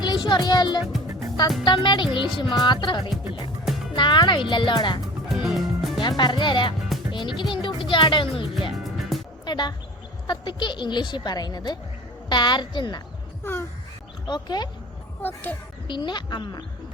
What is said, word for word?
ഇംഗ്ലീഷും അറിയാമല്ലോ, തത്തമ്മയുടെ ഇംഗ്ലീഷ് മാത്രം അറിയത്തില്ല. നാണമില്ലല്ലോടാ. ഞാൻ പറഞ്ഞുതരാം, എനിക്ക് നിന്റെ കൂട്ട് ജാടയൊന്നും ഇല്ല. എടാ, തത്തയ്ക്ക് ഇംഗ്ലീഷിൽ പറയുന്നത് പാരറ്റ് എന്നാ. Okay okay. പിന്നെ അമ്മ